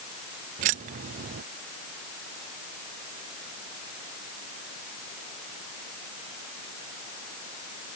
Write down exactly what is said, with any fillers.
(no speech)